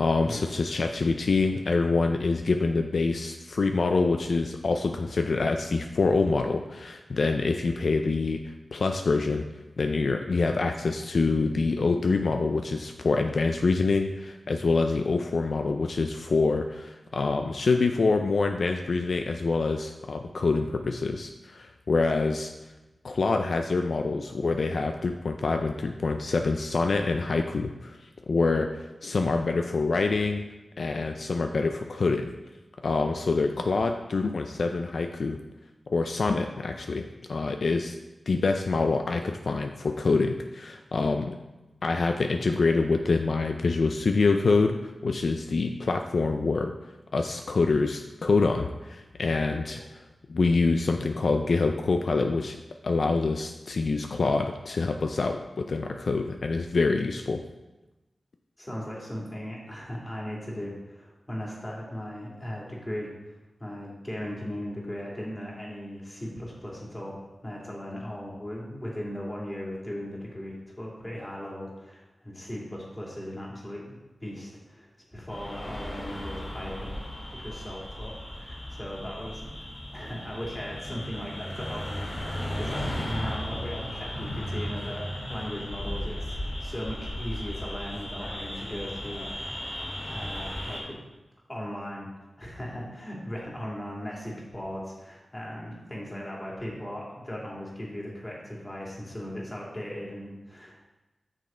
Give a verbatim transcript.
um, such as ChatGPT. Everyone is given the base free model, which is also considered as the four point oh model. Then if you pay the plus version, then you're, you have access to the O three model, which is for advanced reasoning, as well as the O four model, which is for, um, should be for more advanced reasoning, as well as um, coding purposes. Whereas Claude has their models where they have three point five and three point seven Sonnet and Haiku, where some are better for writing and some are better for coding. Um, so their Claude three point seven Haiku, or Sonnet actually, uh, is the best model I could find for coding. Um, I have it integrated within my Visual Studio Code, which is the platform where us coders code on. And we use something called GitHub Copilot, which allows us to use Claude to help us out within our code, and it's very useful. Sounds like something I need to do. When I started my uh, degree, my game engineering degree, I didn't know any C plus plus at all. I had to learn it all within the one year of doing the degree to a pretty high level. And C plus plus is an absolute beast. It's before that all I knew was Python, which was self-taught. So that was, I wish I had something like that to help me. Because now that we have ChatGPT and other language models, it's so much easier to learn without having to go through uh, like online online message boards and things like that, where people are, don't always give you the correct advice, and some of it's outdated. And